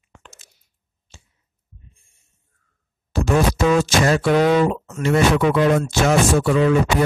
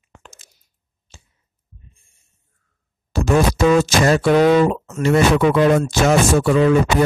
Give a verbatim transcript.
तो दोस्तों छह करोड़ निवेशकों का उनचास सौ करोड़ रुपया